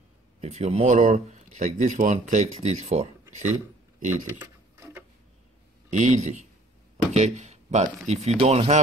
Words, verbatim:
If your motor like this one takes this four, see, easy, easy, okay. But if you don't have